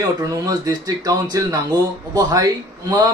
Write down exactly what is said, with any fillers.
Autonomous District Council nango obo hai ma